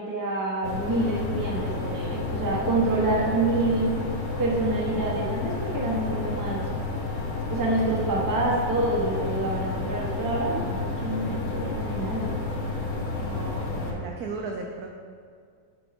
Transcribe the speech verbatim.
a miles de clientes, o sea, controlar mil personalidades, antes porque eran muy humanos, o sea, nuestros papás, todos los controlaban, pero ahora no. Qué duro es el